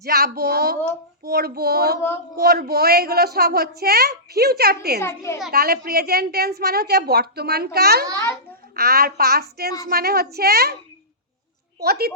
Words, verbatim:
যাব, পড়ব, করব, এগুলো সব হচ্ছে ফিউচার টেন্স। তাহলে প্রেজেন্ট টেন্স মানে হচ্ছে বর্তমান কাল, আর পাস্ট টেন্স মানে হচ্ছে অতীত